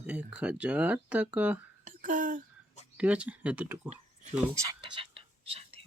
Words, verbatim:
এক হাজার টাকা টাকা ঠিক আছে এতটুকু।